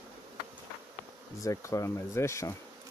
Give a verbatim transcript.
Declaration